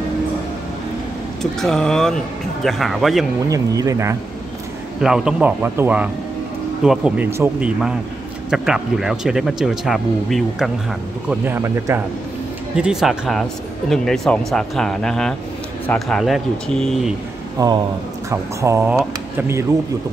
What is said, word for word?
ทุกคนอย่าหาว่าอย่างงู้นอย่างนี้เลยนะเราต้องบอกว่าตัวตัวผมเองโชคดีมากจะกลับอยู่แล้วเชียร์ได้มาเจอชาบูวิวกังหันทุกคนเนี่ยบรรยากาศนี่ที่สาขาหนึ่งในสองสาขานะฮะสาขาแรกอยู่ที่เขาค้อจะมีรูปอยู่ตรง